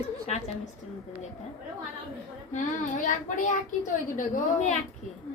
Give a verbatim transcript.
কাঁচা মিষ্টির মতন যেটা হুম ওই একবারই একই তো ওই দুটো গো একই